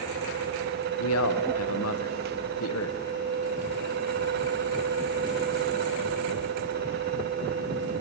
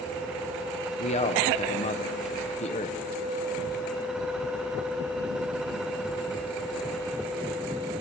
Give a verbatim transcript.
We elves have a mother, the Earth.